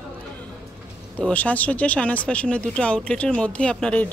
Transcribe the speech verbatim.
তো সাজসজ্জা শাহনাজ ফ্যাশনের দুটো আউটলেটের মধ্যে আপনারা এই